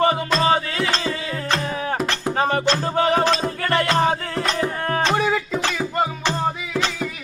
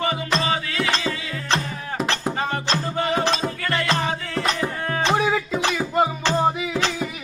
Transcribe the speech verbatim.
போதும் போது நம்ம கொண்டு போக